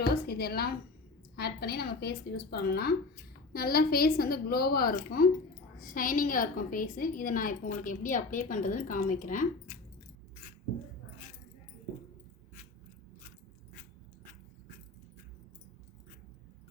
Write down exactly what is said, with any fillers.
Rose இதெல்லாம் add பண்ணி நம்ம ஃபேஸ்க்கு யூஸ் பண்ணலாம். நல்லா ஃபேஸ் வந்து க்ளோவாக இருக்கும், ஷைனிங்காக இருக்கும் ஃபேஸு. இதை நான் இப்போ உங்களுக்கு எப்படி அப்ளை பண்ணுறதுன்னு காமிக்கிறேன்.